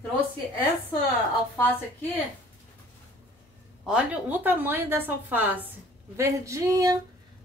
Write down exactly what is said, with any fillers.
Trouxe essa alface aqui. Olha o tamanho dessa alface. Verdinha,